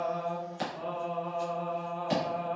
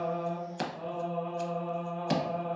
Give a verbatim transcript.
(no speech)